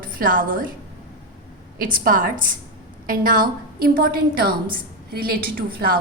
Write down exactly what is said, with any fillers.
flower, its parts, and now important terms related to flower.